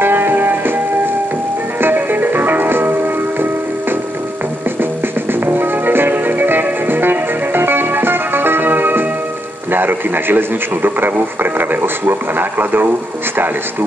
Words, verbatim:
Nároky na železničnú dopravu v preprave osôb a nákladov stále stúpajú.